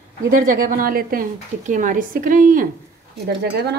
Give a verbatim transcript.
इधर जगह बना लेते हैं, टिक्की हमारी सिक रही हैं, इधर जगह बना